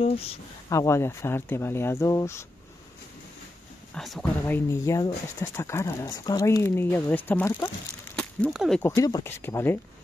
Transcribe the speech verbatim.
agua de azahar te vale a dos, azúcar vainillado, esta está cara, el azúcar vainillado de esta marca, nunca lo he cogido porque es que vale